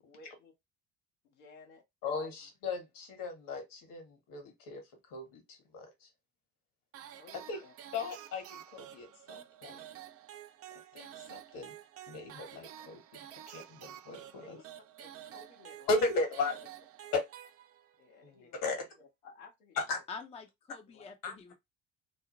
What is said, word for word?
Whitney, Janet. Oh, and she doesn't. She doesn't like. She didn't really care for Kobe too much. I think thought liking Kobe at some point. I think something made her like Kobe. I can't remember what it was. Kobe made a lot. Yeah, he was, after he. I like Kobe after he